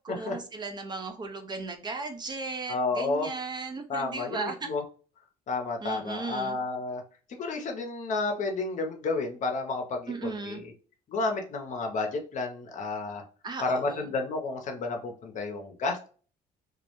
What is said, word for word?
Kumuha sila ng mga hulugan na gadget, Oo, ganyan, 'di tama yun ba? mismo. Tama, tama. Mm. Ah, siguro isa din na puwedeng gawi gawin para makapag-ipon, Mm. eh, gumamit ng mga budget plan, ah, Ah, para oo. masundan mo kung saan ba napupunta yung gas